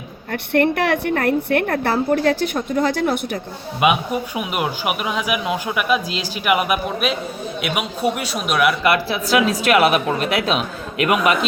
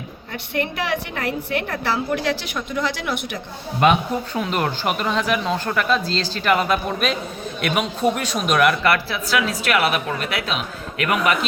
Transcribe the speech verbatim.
আর সেন্টটা আছে nine cent আর দাম পড়ে যাচ্ছে সতেরো হাজার নশো টাকা। বাহ, খুব সুন্দর, সতেরো হাজার নশো টাকা, জিএসটিটা আলাদা পড়বে এবং খুবই সুন্দর। আর কার্ড চার্জটা নিশ্চয়ই আলাদা পড়বে, তাই তো? এবং বাকি